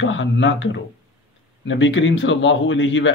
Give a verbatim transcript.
कहा ना करो। नबी करीम सल्लल्लाहु अलैहि